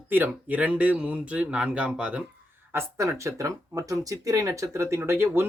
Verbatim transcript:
உத்திரம் இரண்டு மூன்று நான்காம் பாதம், அஸ்த நட்சத்திரம் மற்றும் சித்திரை நட்சத்திரத்தினுடைய ஒன்று